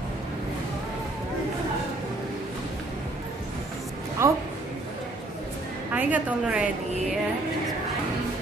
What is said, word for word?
Oh, I got already.